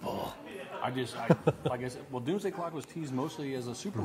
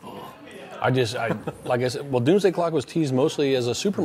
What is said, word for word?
I just, I, like I said, well, Doomsday Clock was teased mostly as a Superman